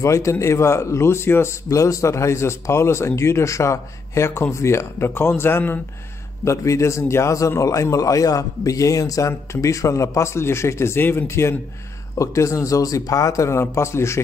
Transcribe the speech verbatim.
weten über Lucius bloß, dass heißt Paulus ein jüdischer Herkunft wir. Da kann sein, dass wir diesen Jahren all einmal Eier begehen sind, zum Beispiel in der Apostelgeschichte siebzehn, auch diesen so sie Pater in der Apostelgeschichte